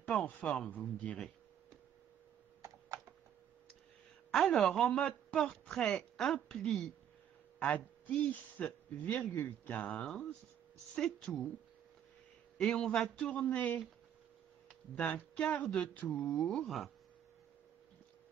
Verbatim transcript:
Pas en forme, vous me direz. Alors, en mode portrait, un pli à dix virgule quinze, c'est tout. Et on va tourner d'un quart de tour